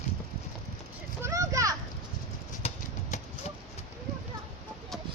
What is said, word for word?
Wszystko noga!